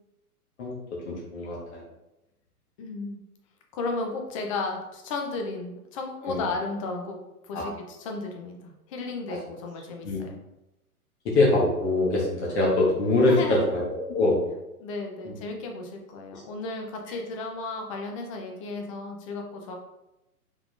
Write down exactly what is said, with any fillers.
그것도 좀 좋은 것 같아요. 음. 그러면 꼭 제가 추천드린 천국보다 음. 아름다운 곡 보시길 아. 추천드립니다. 힐링되고 정말 재밌어요. 음. 기대해 보겠습니다. 제가 또 동물을 진짜 좋아해 가지고. 네네. 음. 재밌게 보실 거예요. 오늘 같이 드라마 관련해서 얘기해서 즐겁고 좋았